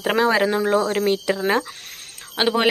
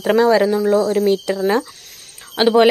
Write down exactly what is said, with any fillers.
മാത്രമേ വരുന്നുള്ളൂ ഒരു മീറ്ററിന്. അതുപോലെ